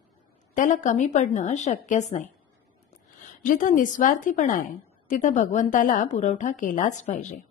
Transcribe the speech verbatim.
त्याला कमी पडणं शक्यच नाही. जिथं निस्वार्थीपणा आहे तिथं भगवंताला पुरवठा केलाच पाहिजे.